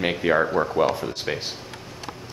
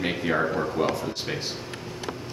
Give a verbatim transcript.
make the art work well for the space.